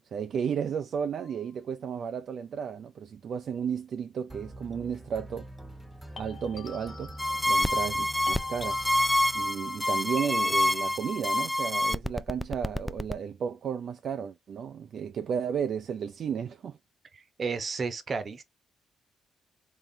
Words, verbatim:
O sea, hay que ir a esas zonas y ahí te cuesta más barato la entrada, ¿no? Pero si tú vas en un distrito que es como un estrato alto, medio alto, la entrada es más cara. Y, y también el- el- la comida, ¿no? O sea, es la cancha o la- el popcorn más caro, ¿no? Que, que puede haber, es el del cine, ¿no? Es, es carísimo.